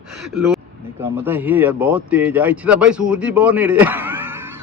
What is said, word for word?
ਲੋ ਨਹੀਂ ਕੰਮ ਤਾਂ ਇਹ ਯਾਰ ਬਹੁਤ ਤੇਜ਼ ਆ। ਇੱਥੇ ਤਾਂ ਬਾਈ ਸੂਰਜ ਹੀ ਬਹੁਤ ਨੇੜੇ ਆ।